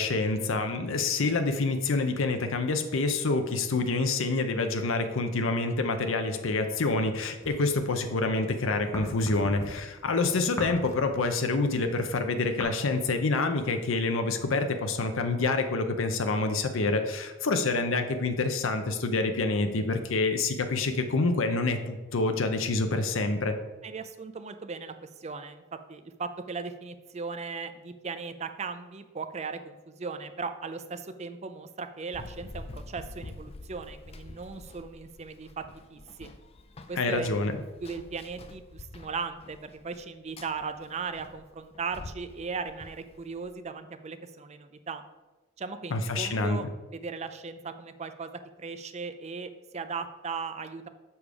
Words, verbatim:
scienza. Se la definizione di pianeta cambia spesso, chi studia o insegna deve aggiornare continuamente materiali e spiegazioni, e questo può sicuramente creare confusione. Allo stesso tempo però può essere utile per far vedere che la scienza è dinamica e che le nuove scoperte possono cambiare quello che pensavamo di sapere. Forse rende anche più interessante studiare i pianeti, perché si capisce che comunque non è tutto già deciso per sempre. Hai riassunto molto bene la questione. Infatti il fatto che la definizione di pianeta cambi può creare confusione, però allo stesso tempo mostra che la scienza è un processo in evoluzione, quindi non solo un insieme di fatti fissi. Questo Hai ragione. È più dei pianeti più stimolante, perché poi ci invita a ragionare, a confrontarci e a rimanere curiosi davanti a quelle che sono le novità. Diciamo che in Affascinante. fondo vedere la scienza come qualcosa che cresce e si adatta, aiuta